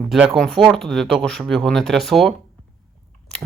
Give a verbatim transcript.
Для комфорту, для того, щоб його не трясло,